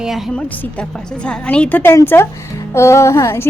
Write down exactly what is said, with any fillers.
हे आहे मग सीताफळाचं झाड. आणि इथं त्यांचं हां